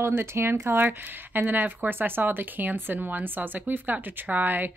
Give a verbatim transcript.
in the tan color. And then of course I saw the Canson one, so I was like, we've got to try